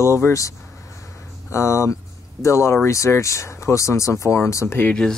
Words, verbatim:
Overs. Um, did a lot of research, posted on some forums, some pages.